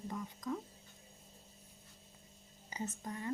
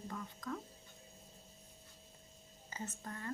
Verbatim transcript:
добавка ес пе ен